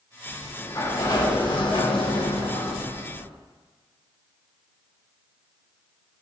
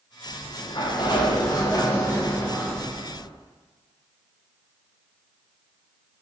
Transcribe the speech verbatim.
(no speech)